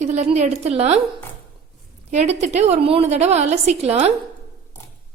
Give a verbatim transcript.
இதிலிருந்து எடுத்துடலாம். எடுத்துட்டு ஒரு மூணு தடவை அலசிக்கலாம்.